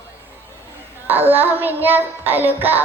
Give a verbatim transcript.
Allahumma inni as'aluka